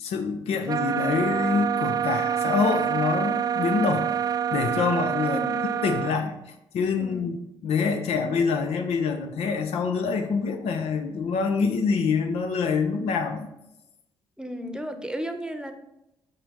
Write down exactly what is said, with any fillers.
sự kiện gì đấy của cả xã hội nó biến đổi để cho mọi người thức tỉnh lại. Chứ thế hệ trẻ bây giờ nhé, bây giờ thế hệ sau nữa thì không biết là chúng nó nghĩ gì, nó lười lúc nào. Ừ, đúng là kiểu giống như là